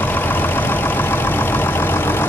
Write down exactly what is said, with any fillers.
(no speech)